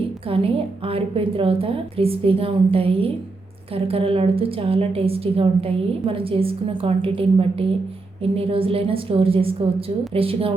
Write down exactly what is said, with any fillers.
కానీ ఆరిపోయిన తర్వాత క్రిస్పీగా ఉంటాయి, కరకరలాడుతూ చాలా టేస్టీగా ఉంటాయి. మనం చేసుకున్న క్వాంటిటీని బట్టి ఎన్ని రోజులైనా స్టోర్ చేసుకోవచ్చు. ఫ్రెష్గా